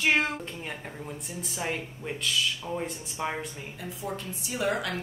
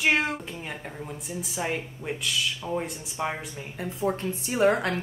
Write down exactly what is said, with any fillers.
do, looking at everyone's insight, which always inspires me. And for concealer, I'm